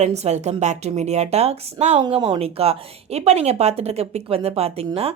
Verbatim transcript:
Friends, welcome back to media tax. நான் உங்கள் மௌனிகா. இப்போ நீங்கள் பார்த்துட்டு இருக்க பிக் வந்து பார்த்தீங்கன்னா